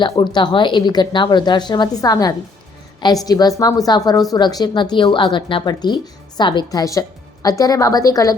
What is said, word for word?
ઉડતા હોય એવી ઘટના વડોદરા શહેરમાંથી સામે આવી। એસટી બસમાં મુસાફરો સુરક્ષિત નથી એવું આ ઘટના પરથી સાબિત થાય છે। અત્યારે બાબતે કલેક્ટર